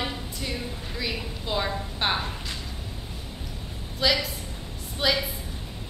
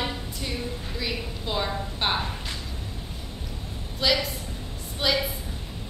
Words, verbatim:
two, three, four, five. Flips, splits,